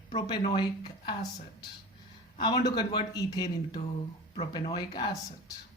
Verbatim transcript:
propanoic acid. I want to convert ethane into propanoic acid.